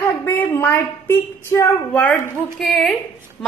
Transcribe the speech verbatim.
থাকবে my picture word বুকের